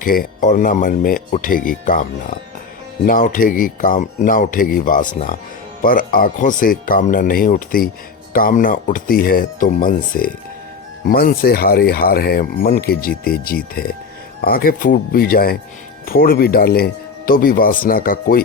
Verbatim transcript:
रखे और ना मन में उठेगी कामना, ना उठेगी काम ना उठेगी वासना। पर आँखों से कामना नहीं उठती, कामना उठती है तो मन से। मन से हारे हार है, मन के जीते जीत है। आंखें फूट भी जाएं, फोड़ भी डालें तो भी वासना का कोई